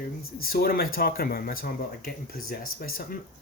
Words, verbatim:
So what am I talking about? Am I talking about like getting possessed by something?